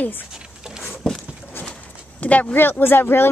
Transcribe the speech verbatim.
Did that real? Was that really?